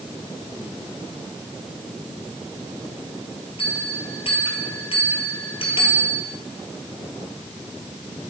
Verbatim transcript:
(no speech)